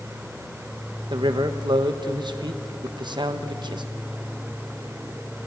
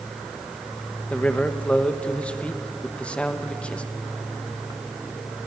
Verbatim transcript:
The river flowed to his feet with the sound of a kiss.